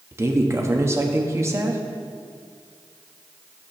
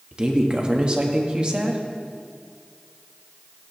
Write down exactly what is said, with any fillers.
Davy governess, I think you said?